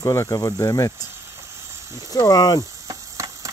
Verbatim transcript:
כל הכבוד באמת. מקצוען.